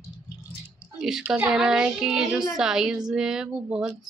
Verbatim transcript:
इसका कहना है कि ये जो साइज़ है वो बहुत